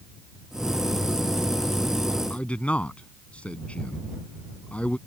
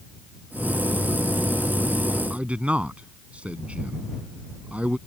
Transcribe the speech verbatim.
I did not, said Jim. I would...